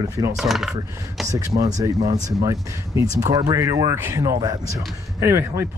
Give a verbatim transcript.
If you don't start it for six months, eight months, it might need some carburetor work and all that. And so anyway, let me